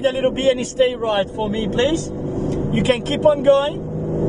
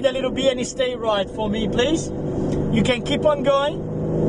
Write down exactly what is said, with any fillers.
A little B and stay right for me, please. You can keep on going.